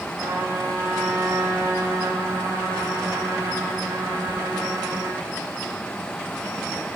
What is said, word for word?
(no speech)